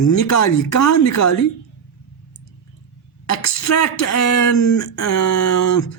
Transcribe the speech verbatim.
निकाली, कहाँ निकाली? Extract and